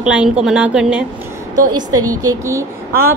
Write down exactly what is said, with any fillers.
Client को मना करना है। तो इस तरीके की आप